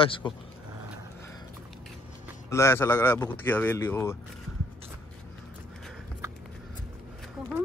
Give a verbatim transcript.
इसको मतलब ऐसा लग रहा है भूत की हवेली हो।